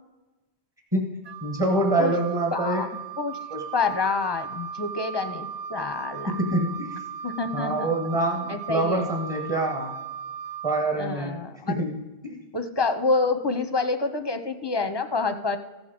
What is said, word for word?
जो वो डायलॉग में आता है पुष्पराज झुकेगा नहीं साला। हाँ वो ना फ्लावर समझे क्या फायर है। उसका वो पुलिस वाले को तो कैसे किया है ना फहद फासिल